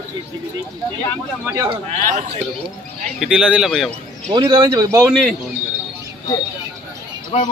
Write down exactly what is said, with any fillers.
कितीला दिला भैया? बावनी करायचे, बावनी.